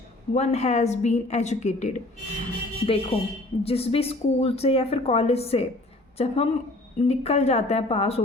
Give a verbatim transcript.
One has been educated. देखो, जिस भी स्कूल से या फिर कॉलेज से जब हम निकल जाते हैं, पास